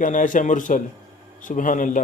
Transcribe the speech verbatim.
كان عائشة مرسل. سبحان الله.